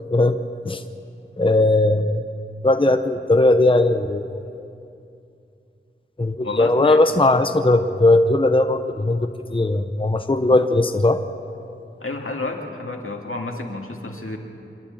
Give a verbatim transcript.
الواحد يقدم الطريقة دي يعني. والله أنا بسمع اسمه جوارديولا ده برضه اليومين دول كتير يعني، هو مشهور دلوقتي لسه صح؟ ايوه لحد دلوقتي لحد دلوقتي هو طبعا ماسك مانشستر سيتي